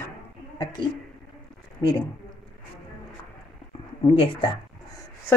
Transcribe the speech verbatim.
aquí, miren, ya está.